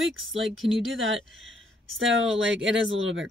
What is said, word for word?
weeks, like, can you do that? So, like, it is a little bit